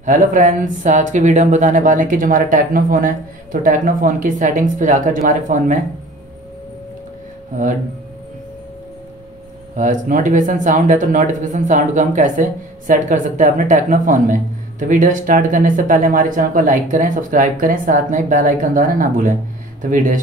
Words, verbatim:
Hello friends, आज के video में बताने वाले हैं कि जो हमारा टेक्नो फ़ोन है तो टेक्नो फ़ोन की सेटिंग्स पे जाकर जो हमारे फ़ोन में नोटिफिकेशन साउंड है तो नोटिफिकेशन साउंड को हम कैसे सेट कर सकते हैं अपने टेक्नो फ़ोन में। तो वीडियो स्टार्ट करने से पहले हमारे चैनल को लाइक करें, सब्सक्राइब करें, साथ में बेल आइकन दबाना ना भूलें। तो वीडियो